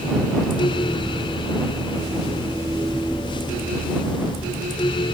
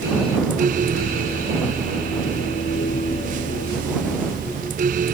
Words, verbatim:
(no speech)